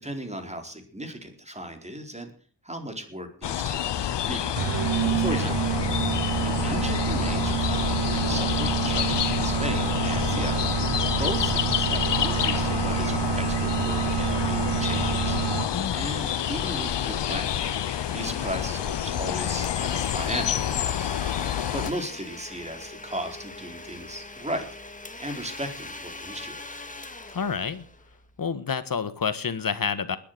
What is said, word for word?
depending on how significant the find is and how much work needs to be completed. For example, the ancient remains are found in separate churches in Spain and Seattle. Both sites have increased the budgets for expert work and changes. And even with good planning, these surprises aren't always financial. But most cities see it as the cost of doing things right and respecting local history. All right. Well, that's all the questions I had about